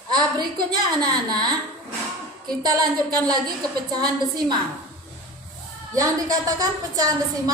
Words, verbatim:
Ah, berikutnya anak-anak, kita lanjutkan lagi ke pecahan desimal. Yang dikatakan pecahan desimal